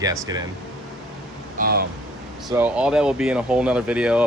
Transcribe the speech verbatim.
gasket in. Um, so all that will be in a whole nother video.